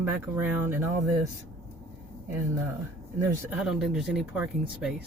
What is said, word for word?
back around and all this, and uh, and there's I don't think there's any parking space.